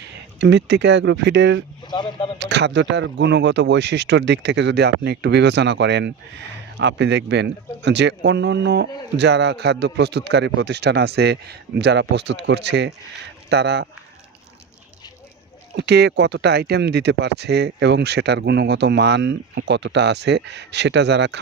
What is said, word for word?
মৃত্তিকা অ্যাগ্রোফিডের খাদ্যটার গুণগত বৈশিষ্ট্যর দিক থেকে যদি আপনি একটু বিবেচনা করেন, আপনি দেখবেন যে অন্য অন্য যারা খাদ্য প্রস্তুতকারী প্রতিষ্ঠান আছে, যারা প্রস্তুত করছে, তারা কে কতটা আইটেম দিতে পারছে এবং সেটার গুণগত মান কতটা আছে সেটা যারা